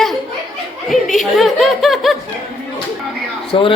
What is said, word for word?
Hindi. So,